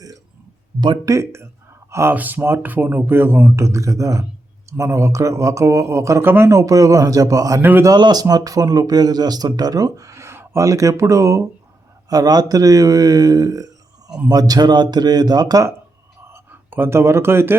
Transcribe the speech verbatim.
బట్టి ఆ smart phone ఉపయోగం ఉంటుంది కదా. మనం ఒక ఒక ఒక రకమైన ఉపయోగం చెప్ప అన్ని విధాల స్మార్ట్ ఫోన్లు ఉపయోగం చేస్తుంటారు. వాళ్ళకి ఎప్పుడు రాత్రి మధ్యరాత్రి దాకా కొంతవరకు అయితే